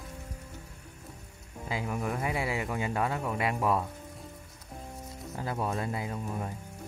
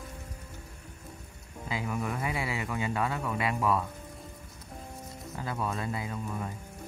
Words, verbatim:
Đây mọi người thấy đây, đây là con nhện đỏ nó còn đang bò, nó đã bò lên đây luôn mọi người.